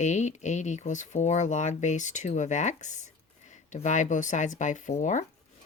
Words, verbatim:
eight. eight equals four log base two of x. Divide both sides by four.